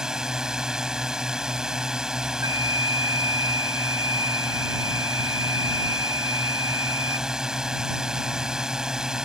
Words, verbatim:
(no speech)